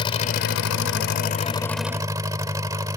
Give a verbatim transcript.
(no speech)